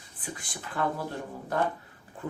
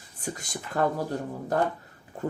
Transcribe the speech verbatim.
sıkışıp kalma durumunda